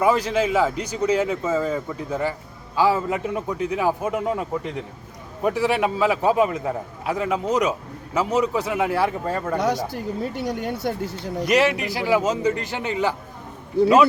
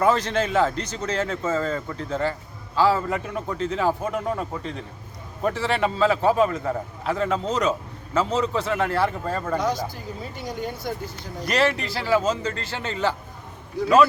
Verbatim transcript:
ಪ್ರಾವಿಷನೇ ಇಲ್ಲ. D C ಕೂಡ ಏನು ಕೊಟ್ಟಿದ್ದಾರೆ, ಆ ಲೆಟ್ರನ್ನು ಕೊಟ್ಟಿದ್ದೀನಿ, ಆ ಫೋಟೋನು ನಾನು ಕೊಟ್ಟಿದ್ದೀನಿ. ಕೊಟ್ಟಿದ್ರೆ ನಮ್ಮ ಮೇಲೆ ಕೋಪ ಬೀಳ್ತಾರೆ. ಆದರೆ ನಮ್ಮೂರು ನಮ್ಮೂರಕ್ಕೋಸ್ಕರ ನಾನು ಯಾರಿಗೂ ಭಯ ಪಡೋಲ್ಲ. ಏನು ಡಿಸಿಷನ್ ಇಲ್ಲ, ಒಂದು ಡಿಸಿಷನ್ ಇಲ್ಲ.